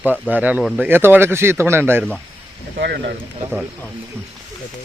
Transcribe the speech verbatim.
ധാരാളം ഉണ്ട്. ഏത്തവാഴ കൃഷി ഇത്തവണ ഉണ്ടായിരുന്നോ? ഏത്തവാഴ ഉണ്ടായിരുന്നു.